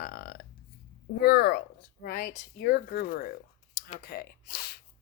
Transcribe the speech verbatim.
uh, world, right? Your guru. Okay.